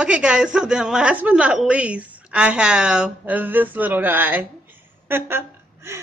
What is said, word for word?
Okay, guys, so then last but not least, I have this little guy.